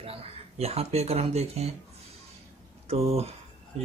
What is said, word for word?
यहाँ पे अगर हम देखें तो